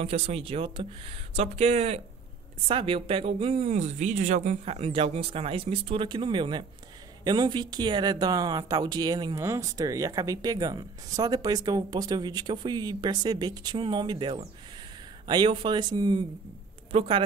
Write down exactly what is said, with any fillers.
que eu sou um idiota. Só porque, sabe, eu pego alguns vídeos de, algum, de alguns canais e misturo aqui no meu, né? Eu não vi que era da tal de Ellen Monster e acabei pegando. Só depois que eu postei o vídeo que eu fui perceber que tinha um nome dela. Aí eu falei assim pro cara